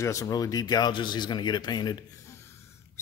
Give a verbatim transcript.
got some really deep gouges. He's going to get it painted.